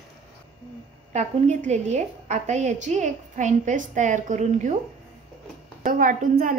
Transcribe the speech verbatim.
टाकून घेतलेली आहे। आता याची एक फाईन पेस्ट तयार करून घेऊ। तर वाटून झालं